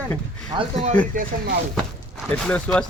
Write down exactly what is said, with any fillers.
હાલ તો મારી સ્ટેશનમાં આવું એટલે સ્વસ્થ